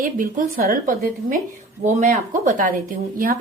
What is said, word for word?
ये बिल्कुल सरल पद्धति में वो मैं आपको बता देती हूँ। यहाँ